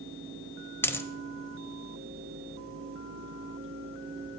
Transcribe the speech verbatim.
(no speech)